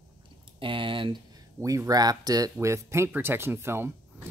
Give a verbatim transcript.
and we wrapped it with paint protection film.